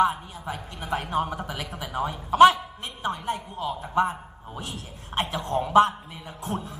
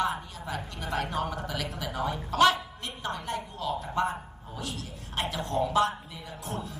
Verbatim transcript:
บ้านนี้อาศัยกินอาศัยนอนมาตั้งแต่เล็กตั้งแต่น้อยทำไมนิดหน่อยไล่กูออกจากบ้านโอ้ยไอ้เจ้าของบ้านนี่นะคุณ